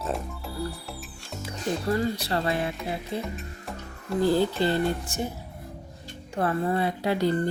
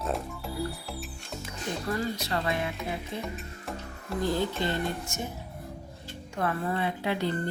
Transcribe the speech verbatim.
দেখুন সবাই একে একে নিয়ে খেয়ে নিচ্ছে। তো আমিও একটা ডিম